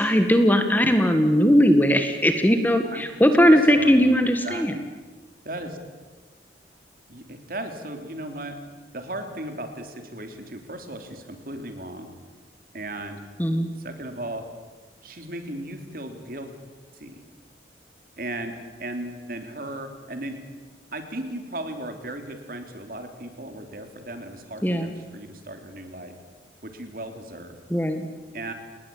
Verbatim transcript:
I do. I, I am a newlywed. You know, what part of that can you understand? That is, that is so, you know, my, the hard thing about this situation too, first of all, she's completely wrong. And mm-hmm. second of all, she's making you feel guilty. And, and then her, and then I think you probably were a very good friend to a lot of people and were there for them, and it was hard yeah. for you to start your new life, which you well deserve. Right. And